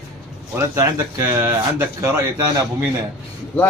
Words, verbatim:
ولا انت عندك عندك راي ثاني ابو مينا؟ لا